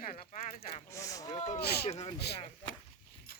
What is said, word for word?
แต่ละป้าได้สามคนเหรอเดี๋ยวต้องไม่เชื่อท่าน